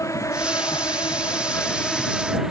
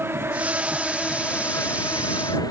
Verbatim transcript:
(no speech)